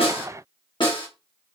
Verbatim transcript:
(no speech)